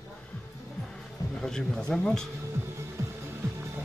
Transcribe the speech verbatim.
Wychodzimy na zewnątrz.